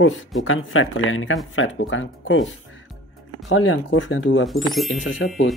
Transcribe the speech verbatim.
curve, bukan flat. Kalau yang ini kan flat, bukan curve. Kalau yang curve yang dua puluh tujuh inch tersebut